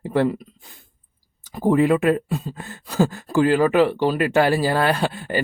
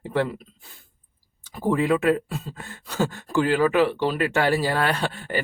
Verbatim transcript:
ഇപ്പം കുഴിയിലോട്ട് കുഴിയിലോട്ട് കൊണ്ടിട്ടാലും ഞാൻ ആ